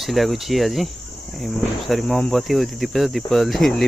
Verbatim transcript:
खुशी लगुच आज सरी मोमबत्ती दीप दीप